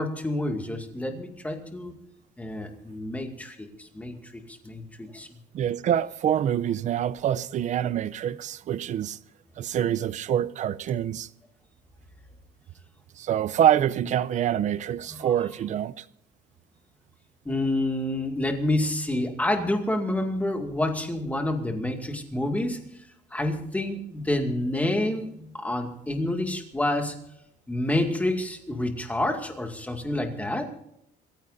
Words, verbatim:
have two movies. Just let me try to uh, Matrix, Matrix, Matrix. Yeah, it's got four movies now, plus the Animatrix, which is a series of short cartoons. So five if you count the Animatrix, four if you don't. Mm, let me see. I do remember watching one of the Matrix movies. I think the name on English was Matrix Recharge or something like that.